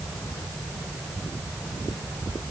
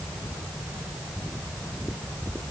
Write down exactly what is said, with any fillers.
(no speech)